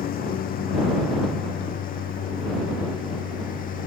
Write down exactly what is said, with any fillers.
(no speech)